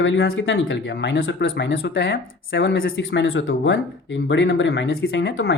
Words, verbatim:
value यहाँ से कितना निकल गया, माइनस और प्लस माइनस होता है, सेवन में से सिक्स माइनस हो तो वन, लेकिन बड़े नंबर में माइनस की साइन है तो